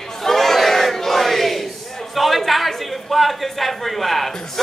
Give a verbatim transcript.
Solidarity with workers everywhere.